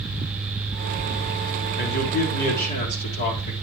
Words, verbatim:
And you'll give me a chance to talk